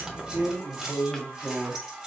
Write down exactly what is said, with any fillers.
Jane is buzzing for